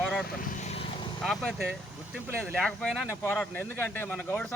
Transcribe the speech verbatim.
పోరాడుతున్నాను. కాకపోతే గుర్తింపు లేదు, లేకపోయినా నేను పోరాడుతున్నాను. ఎందుకంటే మన గౌడ